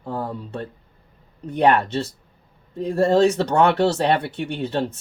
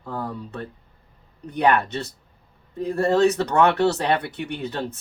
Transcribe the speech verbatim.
Um, but yeah, just at least the Broncos, they have a Q B who's done